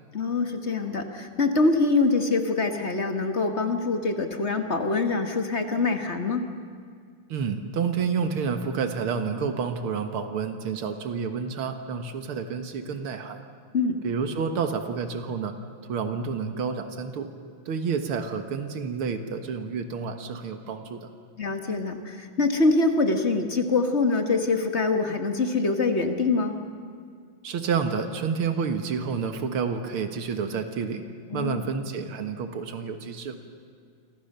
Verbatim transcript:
哦，是这样的。那冬天用这些覆盖材料能够帮助这个土壤保温，让蔬菜更耐寒吗？嗯，冬天用天然覆盖材料能够帮土壤保温，减少昼夜温差，让蔬菜的根系更耐寒。比嗯，如说稻草覆盖之后呢，土壤温度能高两三度，对叶菜和根茎类的这种越冬啊是很有帮助的。了解了。那春天或者是雨季过后呢，这些覆盖物还能继续留在原地吗？是这样的，春天或雨季后呢，覆盖物可以继续留在地里，慢慢分解，还能够补充有机质。